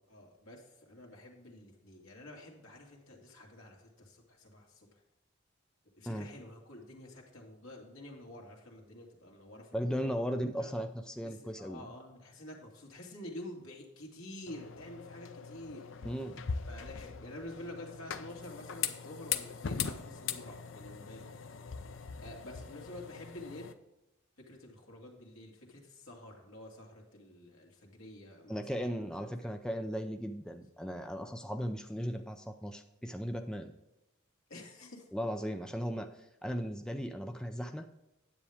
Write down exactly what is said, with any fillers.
اه بس انا بحب الاتنين، يعني انا بحب، عارف انت تصحى كده على ستة الصبح سبعة الصبح، الفكره امم. حلوه، كل الدنيا ساكته والدنيا منوره، عارف لما الدنيا بتبقى منوره في الدنيا الليل المنوره دي بتاع. بتاثر عليك نفسيا تحس كويس قوي. اه اه تحس انك مبسوط، تحس ان اليوم بعيد كتير بتعمل فيه حاجات كتير. امم. فلكن يعني انا بالنسبه لي لو جت الساعه اتناشر مثلا الظهر ولا اتنين، لا بحس اليوم راح بالنسبه لي. آه بس في نفس الوقت بحب الليل، فكره الخروجات بالليل، فكره السهر اللي هو سهره ال- الفجريه انا مثلا كائن على فكره، انا كائن ليلي جدا. انا انا اصلا صحابي ما بيشوفونيش غير بعد الساعه اتناشر، بيسموني باتمان. والله العظيم عشان هم، انا بالنسبه لي انا بكره الزحمه.